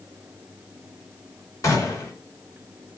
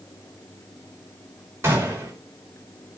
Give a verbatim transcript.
(no speech)